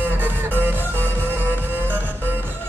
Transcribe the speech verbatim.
(no speech)